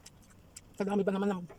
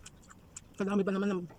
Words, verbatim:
Kadami ba naman ng